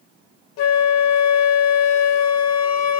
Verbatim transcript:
(no speech)